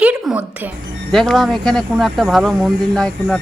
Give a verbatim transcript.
এর মধ্যে দেখলাম এখানে কোনো একটা ভালো মন্দির নাই, কোনো